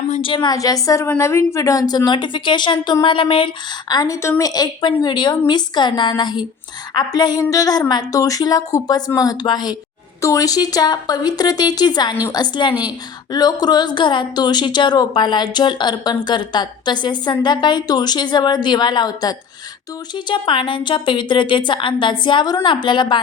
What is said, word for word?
म्हणजे माझ्या सर्व नवीन व्हिडिओंचं नोटिफिकेशन तुम्हाला मिळेल आणि तुम्ही एक पण व्हिडिओ मिस करणार नाही। आपल्या हिंदू धर्मात तुळशीला खूपच महत्त्व आहे। तुळशीच्या पवित्रतेची जाणीव असल्याने लोक रोज घरात तुळशीच्या रोपाला जल अर्पण करतात, तसेच संध्याकाळी तुळशीजवळ दिवा लावतात। तुळशीच्या पानांच्या पवित्रतेचा अंदाज यावरून आपल्याला